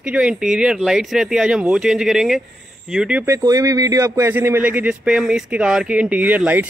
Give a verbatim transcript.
कि जो interior lights रहती है आज हम वो चेंज करेंगे। यूट्यूब पे कोई भी वीडियो आपको ऐसी नहीं मिलेगी जिस पे हम इसकी कार की इंटीरियर लाइट्स